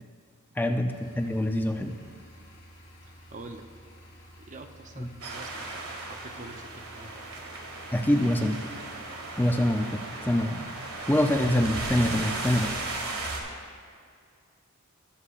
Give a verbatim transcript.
حياة بنت كانت هادية ولذيذة وحلوة. اقول لك، ايه اكتر سنه مم. حطيت فيها ذكريات حلوه؟ أكيد أولى ثانوي. أولى ثانوي كانت ثانوي. أولى وثانية ثانوي، ثانية كمان ثانوي.